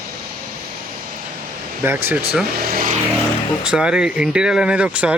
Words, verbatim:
back seats ఒకసారి interior అనేది ఒకసారి